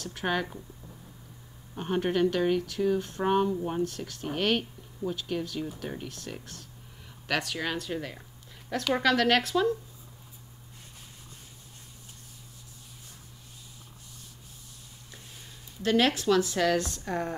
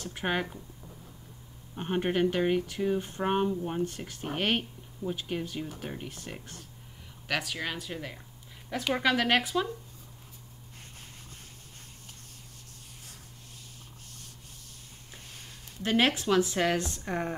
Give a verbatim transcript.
Subtract one hundred thirty-two from one hundred sixty-eight, which gives you thirty-six. That's your answer there. Let's work on the next one. The next one says uh,